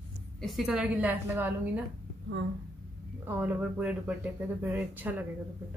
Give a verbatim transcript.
इसी कलर की लैस लगा लूंगी ना हाँ ऑल ओवर पूरे दुपट्टे पे, तो फिर अच्छा लगेगा दुपट्टा।